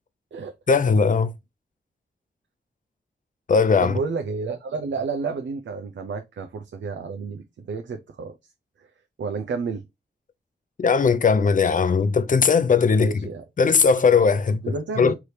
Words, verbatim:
سهلة أهو. طيب يا طب عم. بقول لك ايه، لا لا لا لا، اللعبه دي انت انت معاك فرصه فيها اعلى مني بكتير، انت كده كسبت خلاص. ولا نكمل؟ يا عم نكمل يا عم، أنت بتنسحب بدري ليه ماشي كده؟ يعني. ده لسه فرق واحد بس. يبقى بقولك، نكمل.